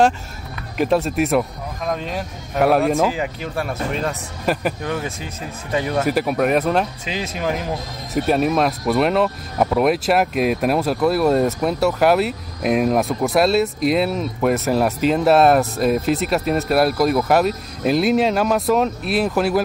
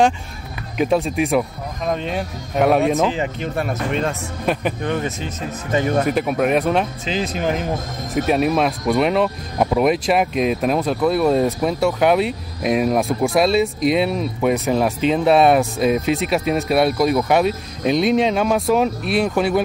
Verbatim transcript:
¿Qué tal se te hizo? Ojalá bien. Ojalá bien, ¿no? Sí, aquí hurtan las subidas. Yo creo que sí, sí, sí te ayuda. ¿Sí te comprarías una? Sí, sí me animo. Sí te animas. Pues bueno, aprovecha que tenemos el código de descuento Javi en las sucursales y en pues en las tiendas eh, físicas tienes que dar el código Javi. En línea, en Amazon y en Honeywell.